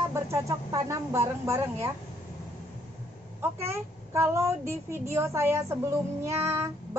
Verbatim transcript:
bercocok tanam bareng-bareng ya. Oke, kalau di video saya sebelumnya